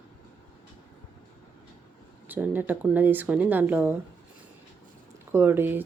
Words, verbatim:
చూడండి అట్లా కుండ తీసుకొని దాంట్లో కోడి